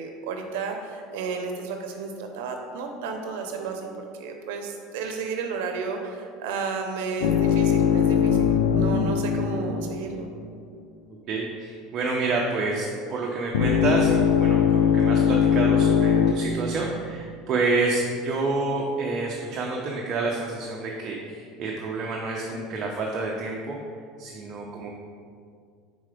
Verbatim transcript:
Ahorita, en estas vacaciones trataba no tanto de hacerlo así porque, pues, el seguir el horario, ah, me es difícil, es difícil. No no sé cómo seguirlo. Okey. Bueno, mira, pues, por lo que me cuentas, y bueno, por lo que me has platicado sobre tu situación, pues, yo, eh, escuchándote me queda la sensación de que el problema no es como que la falta de tiempo, sino como